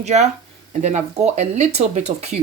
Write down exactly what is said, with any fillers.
ginger, and then I've got a little bit of cumin.